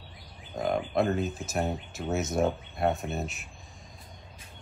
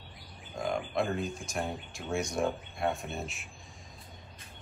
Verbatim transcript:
um, underneath the tank to raise it up half an inch.